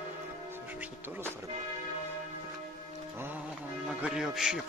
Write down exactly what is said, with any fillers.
Слышишь, что тоже стрельба? А, на горе вообще